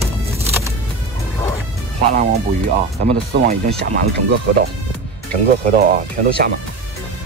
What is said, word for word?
华南网捕鱼啊，咱们的丝网已经下满了整个河道，整个河道啊全都下满。